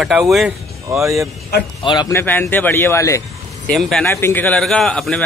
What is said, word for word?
कटा हुए और ये और अपने पहनते बढ़िया वाले, सेम पहना है पिंक कलर का अपने।